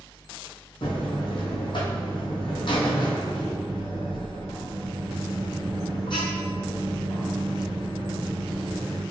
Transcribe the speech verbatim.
(no speech)